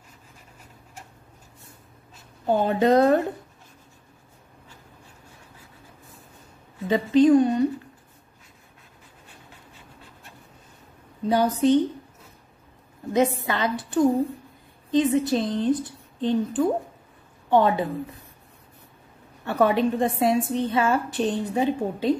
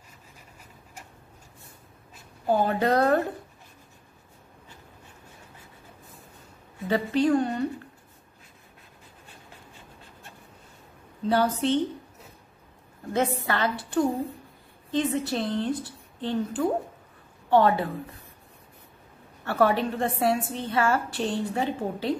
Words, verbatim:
ordered the peon. Now see, this sad to is changed into ordered. According to the sense we have changed the reporting